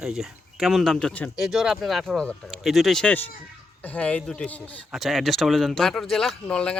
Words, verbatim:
এই যে কেমন দাম চাচ্ছেন? এই জোড়া আপনার আঠারো হাজার টাকা। এই দুটোই শেষ? হ্যাঁ এই দুটোই শেষ। আচ্ছা অ্যাড্রেসটা বলে দেন তো। নাটোর জেলা নলডাঙ্গা